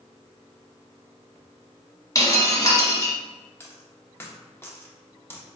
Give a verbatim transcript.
(no speech)